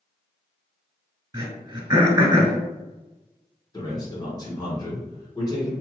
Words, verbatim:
The rest, about two hundred, were taken